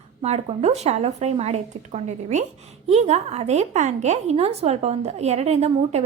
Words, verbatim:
ಮಾಡಿಕೊಂಡು shallow fry ಮಾಡಿ ಎತ್ತಿಟ್ಕೊಂಡಿದ್ದೀವಿ. ಈಗ ಅದೇ ಪ್ಯಾನ್ಗೆ ಇನ್ನೊಂದು ಸ್ವಲ್ಪ ಒಂದು ಎರಡರಿಂದ ಮೂರು ಟೇಬಲ್